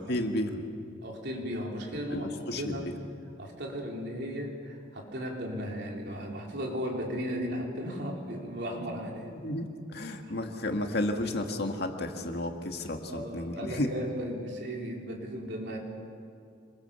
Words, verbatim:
دي البيها. أغطية البيها، والمشكلة إن ما إحنا تخش حاطينها البيها. أفتكر إن هي حاطينها بدمها، يعني محطوطة جوه الباترينا دي اللي حاطينها بأحمر عليها. ما ك- ما كلفوش نفسهم حتى يغسلوها بكسرة ب اه، 600 قال لك جنيه. فاهم، مش ايه يتبدلوا بدمها.